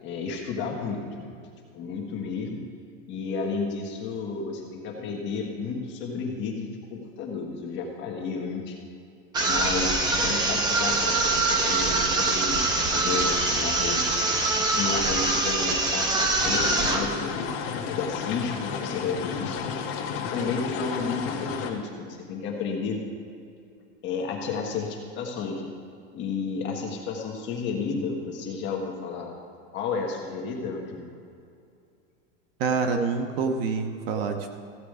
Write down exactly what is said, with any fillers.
é, estudar muito, muito mesmo. E, além disso, você tem que aprender muito sobre rede de computadores. Eu já falei antes, você tem que aprender é, a tirar certificações. E a certificação sugerida, você já ouviu falar qual é a sugerida? Cara, nunca ouvi falar, tipo,